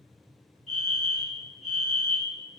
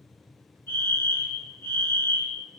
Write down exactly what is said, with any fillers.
(no speech)